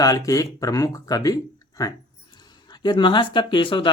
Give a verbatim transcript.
काल के एक प्रमुख कवि हैं। यदि महाराष्ट्र का केशव